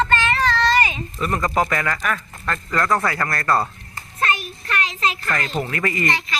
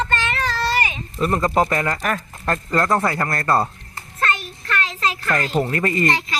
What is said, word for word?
แปะเลยเออมันก็ปอแปะนะอ่ะแล้วต้องใส่ทำไงต่อใส่ไข่ใส่ไข่ใส่ผงนี่ไปอีกใส่ไข่